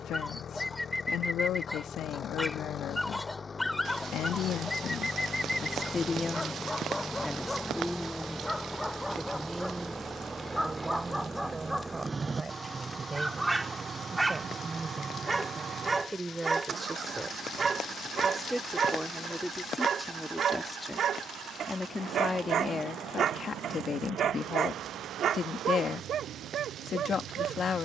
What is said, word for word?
France, and heroically sang over and over, Andy Anthony, Espidion, and Espidion, the Canadian, how long he's going across the night to David. He sounds amazing on that song. Kitty Rose is just there. He stood before him with a beseeching little gesture, and a confiding air quite captivating to behold. Didn't dare, so dropped the flower